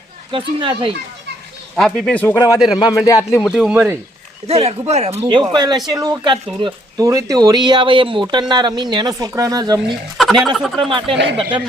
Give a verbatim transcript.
કશું ના થઈ. આ પીપી છોકરા વાદે રમવા માંડે આટલી મોટી ઉંમરે. એવું કઈ લસેલું કા તુરી તે ઓરી આવે એ મોટર ના રમી નેના છોકરા ના રમી નેના છોકરા માટે નહીં બધા